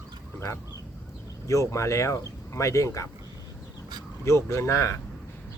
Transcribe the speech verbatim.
นะครับโยกมาแล้วไม่เด้งกลับโยกเดินหน้า